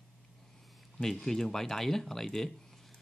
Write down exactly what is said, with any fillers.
នេះគឺយើងវាយដៃណាអត់អីទេ